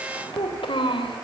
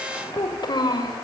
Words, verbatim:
Papa.